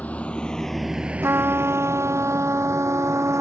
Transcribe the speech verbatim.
(no speech)